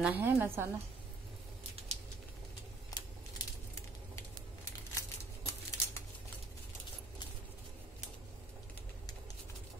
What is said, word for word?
है मसाला।